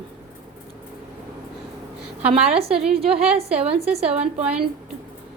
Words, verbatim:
हमारा शरीर जो है सेवन से सेवन पॉइंट